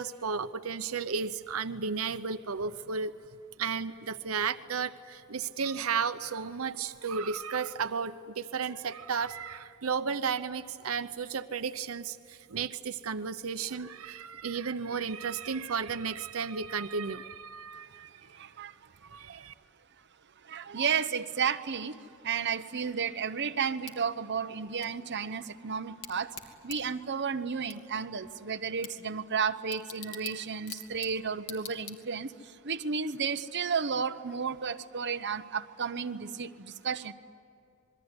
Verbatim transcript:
po- potential is undeniable, powerful, and the fact that we still have so much to discuss about different sectors, global dynamics, and future predictions makes this conversation even more interesting for the next time we continue. Yes, exactly. And I feel that every time we talk about India and China's economic paths, we uncover new ang- angles, whether it's demographics, innovations, trade, or global influence, which means there's still a lot more to explore in an upcoming dis- discussion.